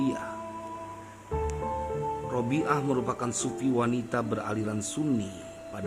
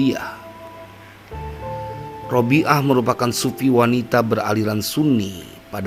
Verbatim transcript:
Robi'ah merupakan sufi wanita beraliran Sunni pada